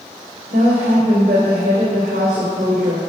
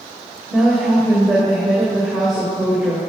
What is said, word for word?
Now it happened that the head of the house of Godra